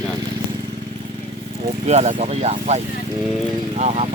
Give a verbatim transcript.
โอ้เกลือแล้วก็ไปย่างไฟเอาครับ